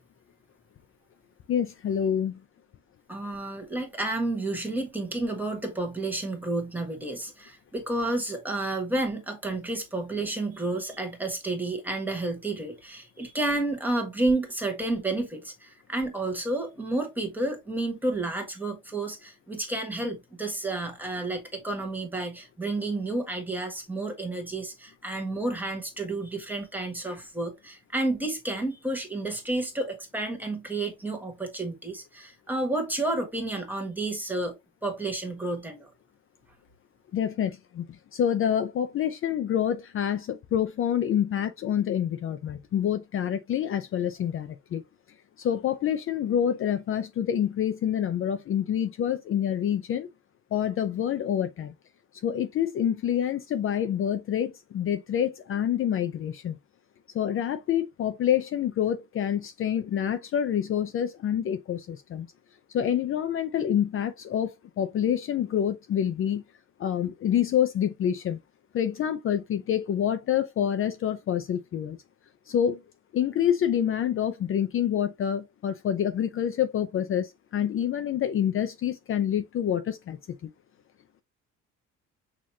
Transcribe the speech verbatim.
Yes, hello. Uh, like I'm usually thinking about the population growth nowadays because uh, when a country's population grows at a steady and a healthy rate, it can uh, bring certain benefits, and also more people mean to large workforce which can help this uh, uh, like economy by bringing new ideas, more energies, and more hands to do different kinds of work, and this can push industries to expand and create new opportunities. Uh, what's your opinion on this uh, population growth and all? Definitely. So the population growth has profound impacts on the environment, both directly as well as indirectly. So population growth refers to the increase in the number of individuals in a region or the world over time. So it is influenced by birth rates, death rates, and the migration. So rapid population growth can strain natural resources and the ecosystems. So environmental impacts of population growth will be um, resource depletion. For example, if we take water, forest, or fossil fuels. So increased demand of drinking water or for the agriculture purposes and even in the industries can lead to water scarcity.